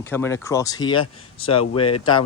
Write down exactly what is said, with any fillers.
coming across here, so we're down